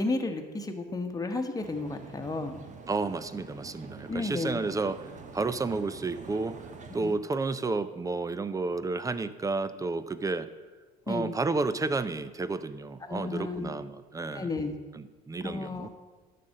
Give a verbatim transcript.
재미를 느끼시고 공부를 하시게 된 것 같아요. 어 맞습니다, 맞습니다. 약간 네네. 실생활에서 바로 써먹을 수 있고 또 토론 수업 뭐 이런 거를 하니까 또 그게 어 네. 바로바로 체감이 되거든요. '어 늘었구나.' 아 막 예. 네네. 음 이런 경우. 어.